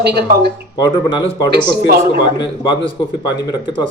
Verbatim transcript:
Powder बना लो। Powder को फिर उसको बाद में बाद में इसको फिर पानी में रख के थोड़ा